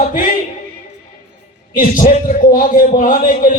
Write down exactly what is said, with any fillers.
इस क्षेत्र को आगे बढ़ाने के लिए